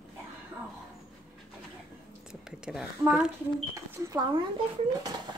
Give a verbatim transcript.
Oh. So pick it up. Mom, pick. Can you put some flour on there for me?